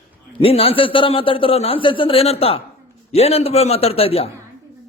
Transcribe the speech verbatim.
ನೀನ್ ನಾನ್ಸೆನ್ಸ್ ತರ ಮಾತಾಡ್ತಾರ. ನಾನ್ಸೆನ್ಸ್ ಅಂದ್ರೆ ಏನರ್ಥ? ಏನಂತ ಮಾತಾಡ್ತಾ ಇದ್ಯಾ?